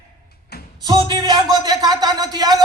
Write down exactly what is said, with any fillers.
સુધી વ્યાંગો દેખાતા નથી.